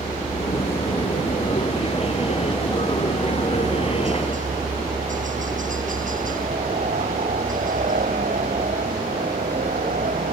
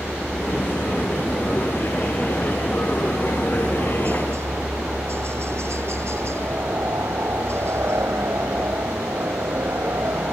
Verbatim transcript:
(no speech)